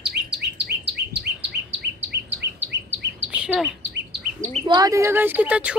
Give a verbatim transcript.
अच्छा वाह देखिए गाइस कितना